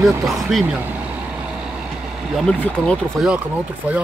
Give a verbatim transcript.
التخريم يعني يعملوا فيه قنوات رفيعه قنوات رفيعه